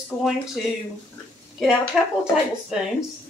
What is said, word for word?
going to get out a couple of tablespoons